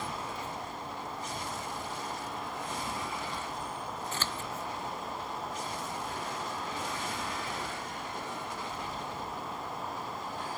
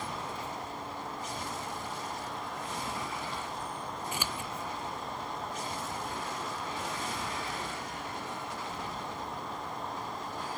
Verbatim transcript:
(no speech)